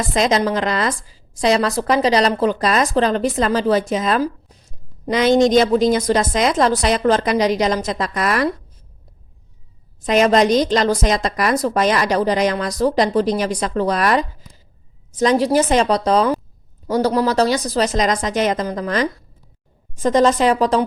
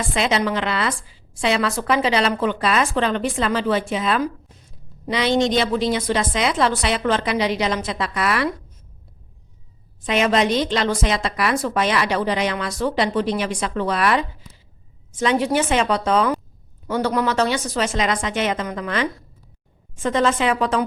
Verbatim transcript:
set dan mengeras. Saya masukkan ke dalam kulkas kurang lebih selama dua jam. Nah, ini dia pudingnya sudah set, lalu saya keluarkan dari dalam cetakan. Saya balik, lalu saya tekan supaya ada udara yang masuk dan pudingnya bisa keluar. Selanjutnya saya potong. Untuk memotongnya sesuai selera saja ya teman-teman. Setelah saya potong